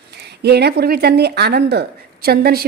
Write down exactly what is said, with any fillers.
येण्यापूर्वी त्यांनी आनंद चंदन